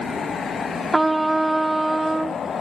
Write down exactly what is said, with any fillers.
(no speech)